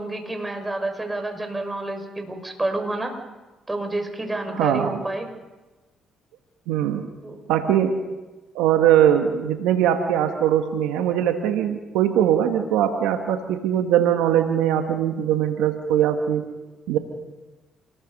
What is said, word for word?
कि मैं ज्यादा से ज्यादा जनरल नॉलेज की बुक्स पढूं, है ना, तो मुझे इसकी जानकारी हो हाँ। पाए। हम्म। बाकी और जितने भी आपके आस पड़ोस में हैं, मुझे लगता है कि कोई तो होगा जिसको आपके आसपास किसी को जनरल नॉलेज में या फिर इन चीज़ों में इंटरेस्ट हो, या फिर